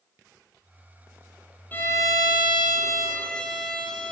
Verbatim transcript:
(no speech)